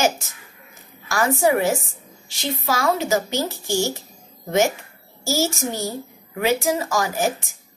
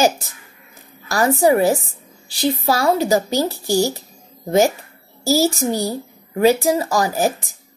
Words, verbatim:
it? Answer is, she found the pink cake with "Eat me" written on it